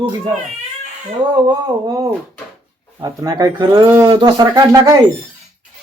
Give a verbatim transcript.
हो हो हो आता नाही काय खरं दोसरा काढला काय